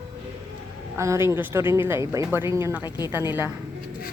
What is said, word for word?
ano rin, gusto rin nila, iba-iba rin yung nakikita nila.